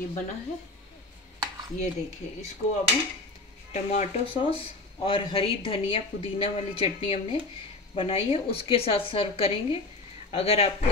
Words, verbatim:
ये बना है, ये देखिए। इसको अब टमाटो सॉस और हरी धनिया पुदीना वाली चटनी हमने बनाई है, उसके साथ सर्व करेंगे। अगर आपको